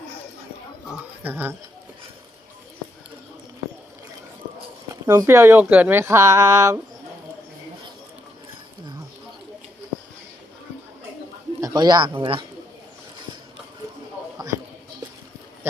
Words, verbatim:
นะฮะนมเปรี้ยวโยเกิร์ตไหมครับแต่ก็ยากเลยนะ